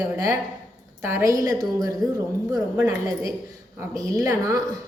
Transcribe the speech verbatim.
விட தரையில் தூங்குறது ரொம்ப ரொம்ப நல்லது. அப்படி இல்லைன்னா